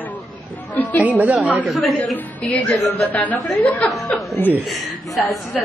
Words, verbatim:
कहीं नजर आया क्या? ये जरूर बताना पड़ेगा जी।